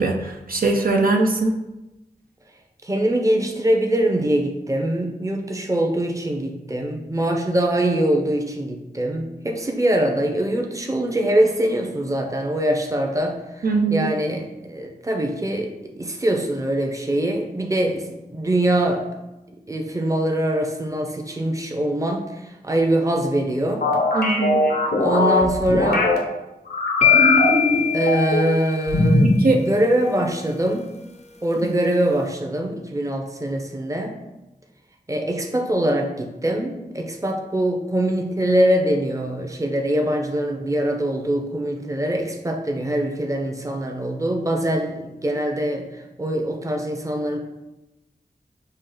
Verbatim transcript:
Bir şey söyler misin? Kendimi geliştirebilirim diye gittim. Yurt dışı olduğu için gittim. Maaşı daha iyi olduğu için gittim. Hepsi bir arada. Yurt dışı olunca hevesleniyorsun zaten o yaşlarda. Hı hı. Yani e, tabii ki istiyorsun öyle bir şeyi. Bir de dünya e, firmaları arasından seçilmiş olman ayrı bir haz veriyor. Hı hı. Ondan sonra eee, Peki, göreve başladım. Orada göreve başladım iki bin altı senesinde. E, expat olarak gittim. Expat bu komünitelere deniyor şeylere, yabancıların bir arada olduğu komünitelere expat deniyor. Her ülkeden insanların olduğu. Basel genelde o, o tarz insanların